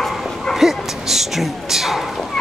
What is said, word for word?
Pitt Street.